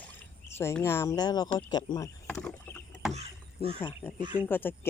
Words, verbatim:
สวยงามแล้วเราก็เก็บมานี่ค่ะแล้วพี่พึ่งก็จะเก็บ